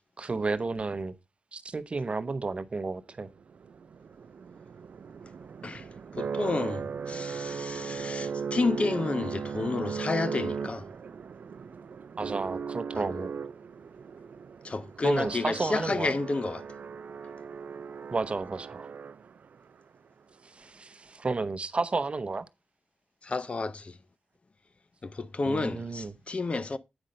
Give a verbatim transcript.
그 외로는 스팀 게임을 한 번도 안 해본 것 같아. 보통 스팀 게임은 이제 돈으로 사야 되니까 맞아, 그렇더라고. 접근하기가 시작하기가 힘든 것 같아. 맞아, 맞아. 그러면 사서 하는 거야? 사서 하지. 보통은 음. 스팀에서